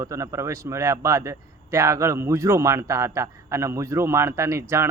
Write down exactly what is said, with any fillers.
પોતાના પ્રવેશ મળ્યા બાદ ત્યાં આગળ મુજરો માણતા હતા અને મુજરો માણતાની જાણ